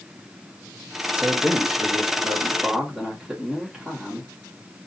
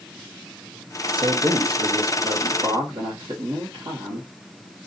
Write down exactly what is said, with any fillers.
They didn't release the rodent frog the next day. No time.